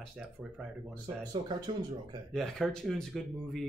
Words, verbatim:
Watch that before prior to going to so, bed. So cartoons are okay. Yeah, cartoons, good movie.